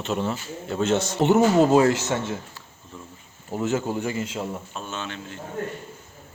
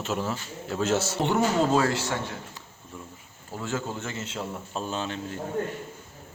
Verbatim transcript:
motorunu yapacağız. Olur mu bu boya iş sence? Olur olur. Olacak olacak inşallah. Allah'ın emriyle.